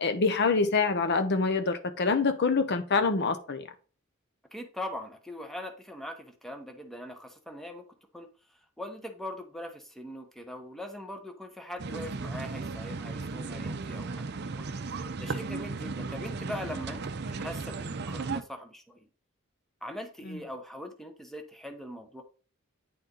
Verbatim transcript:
آآ بيحاول يساعد على قد ما يقدر، فالكلام ده كلّه كان فعلًا مأثّر يعني. أكيد طبعًا، أكيد وأنا أتّفق معاكِ في الكلام ده جدًا يعني، خاصةً إن هي ممكن تكون والدتِك برضه كبيرة في السِن وكده، ولازم برضه يكون في حد واقف معاها يساعدها، يسندها أنتِ أو حد، ده شيء جميل جدًا. طَب أنتِ بقى لمّا أنتِ كنتِ حاسة إن القرار ده صعب شوية، عملتِ إيه إمم. أو حاولتِ إن أنتِ إزاي تحلّي الموضوع؟